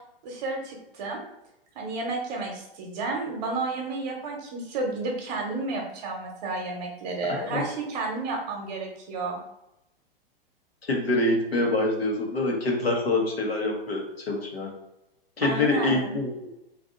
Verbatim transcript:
Dışarı çıktım. Hani yemek yemek isteyeceğim. Bana o yemeği yapan kimse yok. Gidip kendim mi yapacağım mesela yemekleri? Her şeyi kendim yapmam gerekiyor. Kedileri eğitmeye başlıyorsun değil mi? Kediler sana bir şeyler yapmaya çalışıyor. Kedileri Aynen. eğitmek